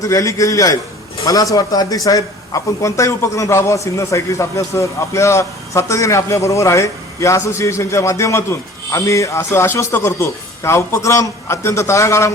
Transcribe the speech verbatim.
Rally केलेली आहे. मला असं वाटतं अध्यक्ष साहेब, आपण कोणताही उपक्रम राबवा, सिन्नर सायकलिस्ट आपल्या सर आपल्या सातत्याने आपल्या बरोबर आहे. या असोसिएशनच्या माध्यमातून आम्ही असं आश्वस्त करतो की हा उपक्रम अत्यंत तळागाळामध्ये